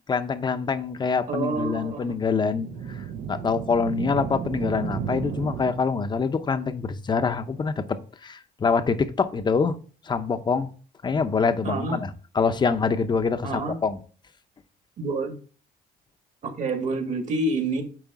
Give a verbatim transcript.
kelenteng-kelenteng kayak Oh. peninggalan-peninggalan nggak tahu kolonial apa peninggalan apa itu, cuma kayak kalau nggak salah itu kelenteng bersejarah. Aku pernah dapat lewat di TikTok itu Sampokong. Kayaknya boleh tuh Bang. Gimana? Ah, Kalau siang hari kedua kita ke ah, Sampokong. boleh. Oke, boleh berarti ini